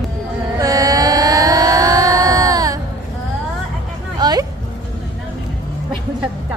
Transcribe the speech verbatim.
เออเอ้ยไม่รู้จะจับ